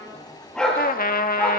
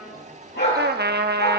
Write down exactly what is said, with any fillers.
(no speech)